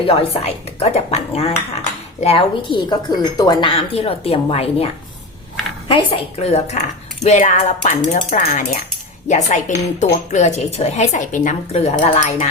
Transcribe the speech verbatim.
ทยอยใส่ก็จะปั่นง่ายค่ะแล้ววิธีก็คือตัวน้ำที่เราเตรียมไว้เนี่ยให้ใส่เกลือค่ะเวลาเราปั่นเนื้อปลาเนี่ยอย่าใส่เป็นตัวเกลือเฉยๆให้ใส่เป็นน้ำเกลือละลายน้ำ